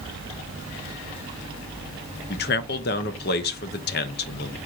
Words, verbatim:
He trampled down a place for the ten to move.